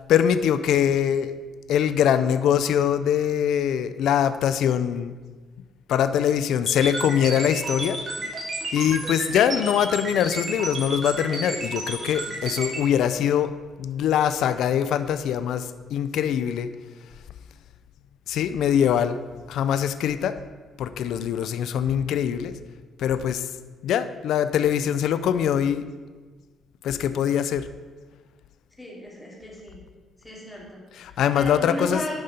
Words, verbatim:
permitió que el gran negocio de la adaptación para televisión se le comiera la historia. Y pues ya no va a terminar sus libros, no los va a terminar. Y yo creo que eso hubiera sido la saga de fantasía más increíble, sí, medieval, jamás escrita, porque los libros son increíbles. Pero pues ya, la televisión se lo comió y pues ¿qué podía hacer? Sí, es, es que sí, sí es cierto. Además, la otra cosa es...